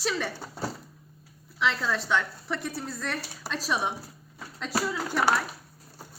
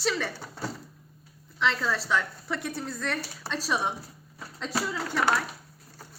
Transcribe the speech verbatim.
Şimdi arkadaşlar paketimizi açalım. Açıyorum Kemal.